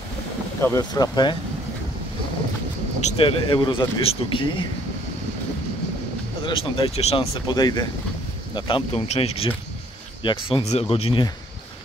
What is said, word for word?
kawę frappé. cztery euro za dwie sztuki. A zresztą dajcie szansę, podejdę na tamtą część, gdzie jak sądzę o godzinie